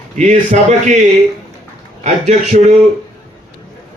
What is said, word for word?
ఈ సభకి అధ్యక్షుడు